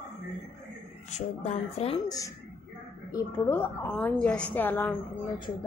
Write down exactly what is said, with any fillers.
చూద్దాం ఫ్రెండ్స్, ఇప్పుడు ఆన్ చేస్తే ఎలా ఉంటుందో చూద్దాం.